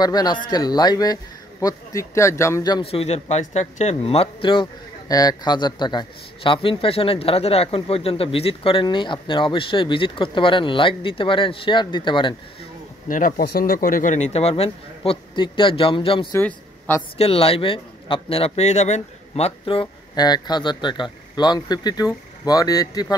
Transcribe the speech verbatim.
পারবেন আজকে লাইভে প্রত্যেকটা জমজম সুইজের প্রাইস থাকছে মাত্র এক হাজার টাকায়। শাফিন ফ্যাশনে যারা যারা এখন পর্যন্ত ভিজিট করেননি আপনারা অবশ্যই ভিজিট করতে পারেন, লাইক দিতে পারেন, শেয়ার দিতে পারেন, আপনারা পছন্দ করে করে নিতে পারবেন। প্রত্যেকটা জমজম সুইজ আজকের লাইভে আপনারা পেয়ে যাবেন মাত্র এক হাজার টাকা। Long fifty two, body eighty